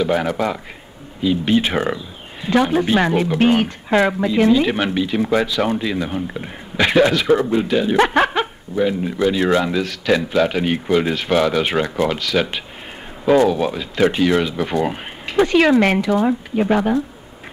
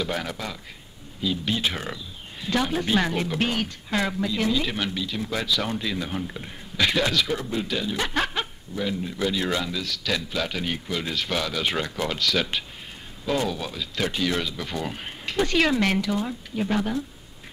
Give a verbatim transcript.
Sabina Park. He beat Herb. Douglas Manley beat Herb McKinley? He beat him and beat him quite soundly in the hundred, as Herb will tell you. when when he ran this ten flat and equaled his father's record set, oh, what was it, thirty years before. Was he your mentor, your brother?